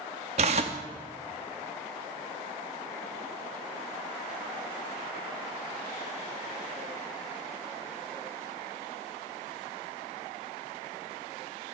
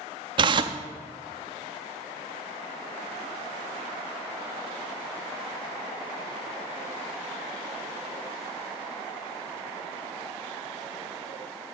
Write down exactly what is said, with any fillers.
(no speech)